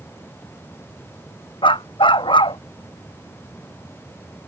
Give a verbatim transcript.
(no speech)